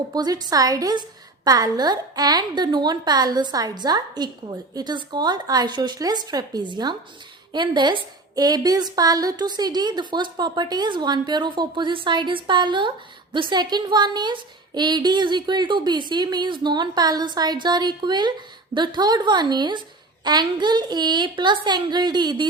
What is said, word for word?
opposite side is parallel and the non-parallel sides are equal. It is called isosceles trapezium. In this, A B is parallel to C D. The first property is one pair of opposite side is parallel. The second one is A D is equal to B C, means non-parallel sides are equal. The third one is angle A plus angle D.